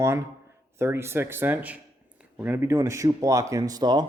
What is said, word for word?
one thirty-six inch. We're going to be doing a chute block install.